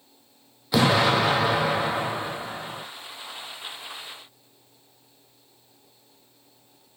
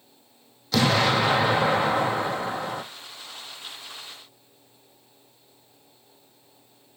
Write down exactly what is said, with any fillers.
(no speech)